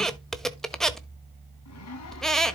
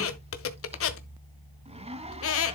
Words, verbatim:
(no speech)